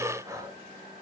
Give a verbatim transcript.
(no speech)